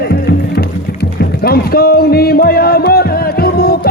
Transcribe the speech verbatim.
Kampung ni maya